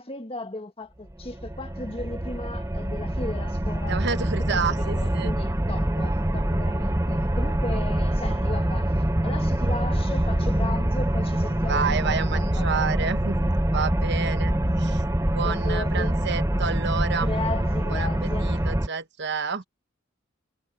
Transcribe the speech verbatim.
fredda l'abbiamo fatta circa quattro giorni prima eh, della fine della scuola. La maturità, sì, sì. Quindi top, top veramente. Comunque, senti, guarda, adesso ti lascio, faccio pranzo e poi ci sentiamo. Vai, vai a mangiare. Va bene. Buon pranzetto allora. Grazie, buon appetito, ciao ciao.